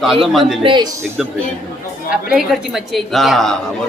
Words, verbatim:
ताजा मान दिले एकदम फ्रेश. आपल्या इकडची मच्छी आहे.